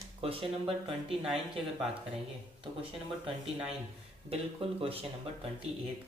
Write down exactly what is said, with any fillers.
question number twenty nine की अगर बात करेंगे तो क्वेश्चन नंबर ट्वेंटी नाइन बिल्कुल क्वेश्चन नंबर ट्वेंटी एट